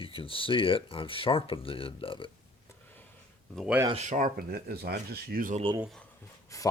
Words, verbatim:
you can see it, I've sharpened the end of it. And the way I sharpen it is I just use a little